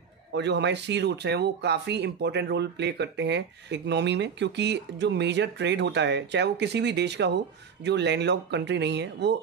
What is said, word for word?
और जो हमारे सी रूट्स हैं वो काफ़ी इंपॉर्टेंट रोल प्ले करते हैं इकनॉमी में, क्योंकि जो मेजर ट्रेड होता है चाहे वो किसी भी देश का हो जो लैंडलॉक्ड कंट्री नहीं है, वो